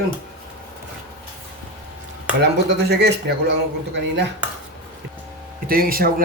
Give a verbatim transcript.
Malambot na to siya guys, pinakuluan ko ito kanina. Ito yung isahog na